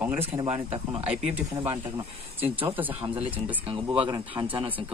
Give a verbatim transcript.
Congress can ban it, I P F can ban it, just out as a Hamzali and Biscango Bobagan Tanjana